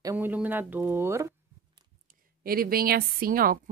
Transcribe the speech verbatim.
é um iluminador. Ele vem assim, ó,